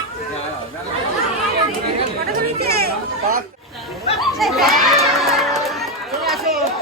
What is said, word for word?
কত ধরেছে?